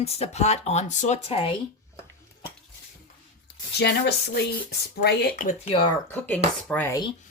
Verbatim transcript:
Instapot on saute. Generously spray it with your cooking spray.